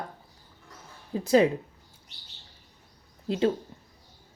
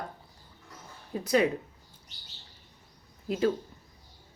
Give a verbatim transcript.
ఇటు సైడ్ ఇటు